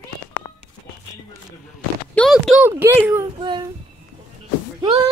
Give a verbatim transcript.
Don't do this with her.